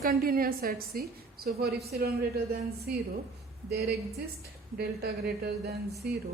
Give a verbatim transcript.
continuous at C. So for epsilon greater than zero, there exists delta greater than zero.